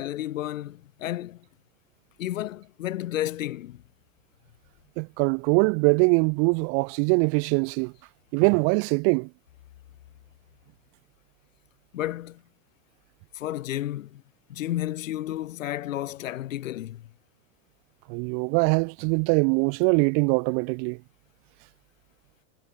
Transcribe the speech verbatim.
calorie burn, and even when resting. The controlled breathing improves oxygen efficiency even while sitting. But for gym, gym helps you to fat loss dramatically. Yoga helps with the emotional eating automatically.